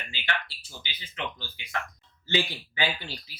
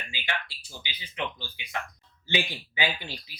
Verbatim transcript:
करने का एक छोटे से स्टॉप लॉस के साथ। लेकिन बैंक निफ्टी